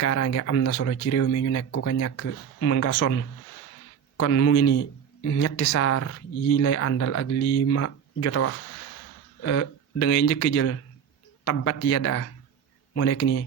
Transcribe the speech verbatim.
kaaraange am na solo ci réew mi ñu nekk ku ko ñàkk mën nga sonn kon mu ngi nii ñetti saar yi lay àndal ak lii ma jot a wax da ngay njëkk a jël tabbat yadaa mu nekk nii